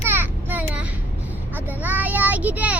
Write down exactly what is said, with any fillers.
adına ya gidelim.